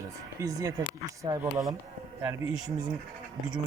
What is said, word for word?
Biz yeter ki iş sahibi olalım. Yani bir işimizin gücümüz